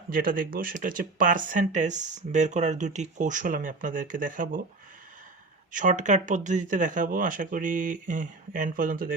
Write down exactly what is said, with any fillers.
যেটা দেখব সেটা হচ্ছে পার্সেন্টেজ বের করার দুটি কৌশল আমি আপনাদেরকে দেখাবো, শর্টকাট পদ্ধতিতে দেখাবো। আশা করি এন্ড পর্যন্ত